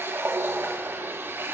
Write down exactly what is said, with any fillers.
(no speech)